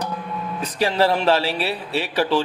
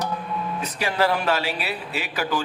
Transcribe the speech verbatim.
इसके अंदर हम डालेंगे एक कटोरी